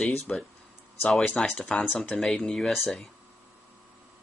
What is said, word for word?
these, but it's always nice to find something made in the U S A.